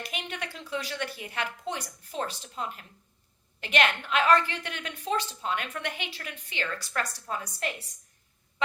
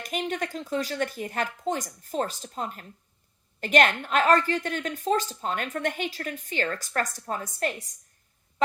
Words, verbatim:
came to the conclusion that he had had poison forced upon him. Again, I argued that it had been forced upon him from the hatred and fear expressed upon his face.